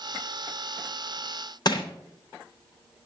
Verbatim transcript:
(no speech)